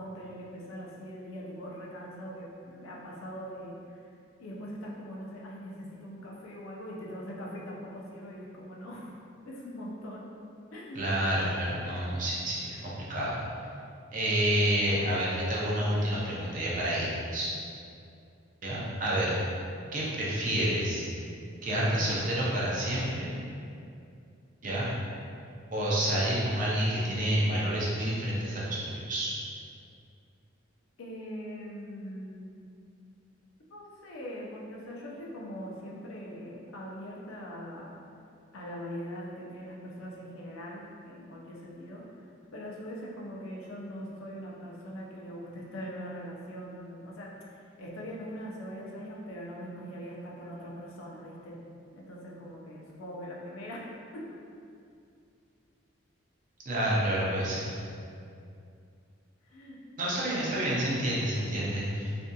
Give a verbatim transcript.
Tener que empezar así el día tipo recansado que me ha pasado y, y después estás como, no sé, ay, necesito un café o algo y te tomas el café y tampoco sirve y es como, no, es un montón. Claro, claro, no, no, sí, sí, es complicado. Eh, a ver, yo te hago una última pregunta ya para irnos. ¿Ya? A ver, ¿qué prefieres? ¿Quedarte soltero para siempre? ¿Ya? ¿O salir con alguien que tiene valores muy diferentes a los tuyos? Em, no sé, porque, o sea, yo estoy como siempre abierta a, a la variedad que tienen las personas en general, en cualquier sentido, pero a su vez es como que yo no soy una persona que le guste estar en una relación, o sea, estoy en una hace varios años, pero no me imaginaría estar con otra persona, ¿viste? Entonces como que supongo que la primera. Claro, claro, puede ser. No, está bien, está bien, se entiende, se entiende.